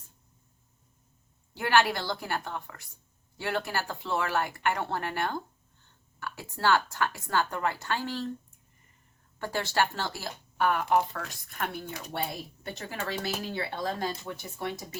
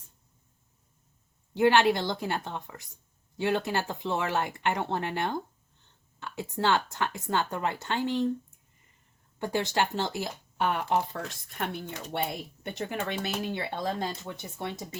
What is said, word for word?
You're not even looking at the offers. You're looking at the floor like, I don't want to know. It's not, it's not the right timing. But there's definitely uh, offers coming your way. But you're going to remain in your element, which is going to be